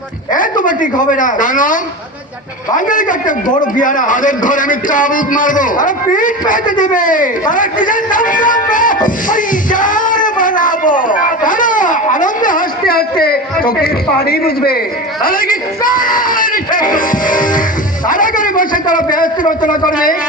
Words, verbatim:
এই তোমার ঠিক হবে না। কেন? বাঙালি একটা বড় বিয়ারা আদের ঘরে আমি চাবুক মারবো। আরে পিঠ পেতে দিবে। আরে কিসের নামে পরিচার বানাবো। আরে আনন্দে হাসতে হাসতে চোখের পানি বুঝবে। আরে কি সারা করে বসে তারা ব্যস্ত রচনা করবে।